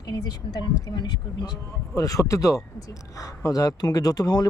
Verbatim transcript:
নিজের সন্তানের মতো মানুষ করবে। সত্যি তো? জি। তুমি কি যৌথ ফ্যামিলি